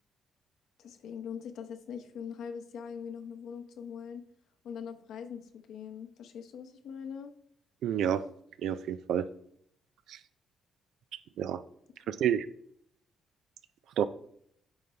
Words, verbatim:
Deswegen lohnt sich das jetzt nicht, für ein halbes Jahr irgendwie noch eine Wohnung zu holen und dann auf Reisen zu gehen. Verstehst du, was ich meine? Ja, ja, auf jeden Fall. Ja, verstehe ich. Mach doch.